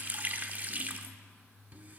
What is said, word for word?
(no speech)